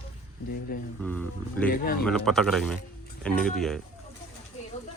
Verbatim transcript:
ਦੇਖ ਰਹੇ ਹਾਂ। ਹੂੰ ਮੈਨੂੰ ਪਤਾ ਕਰਾਈ ਮੈਂ ਇੰਨੇ ਕੁ ਦੀ ਆਏ।